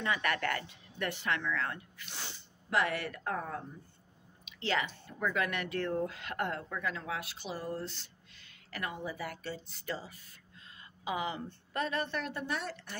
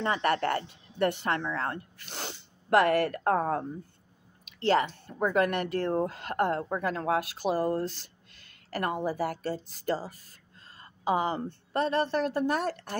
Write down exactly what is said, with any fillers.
not that bad this time around. But, um, yeah, we're going to do, uh, we're going to wash clothes and all of that good stuff. Um, but other than that, I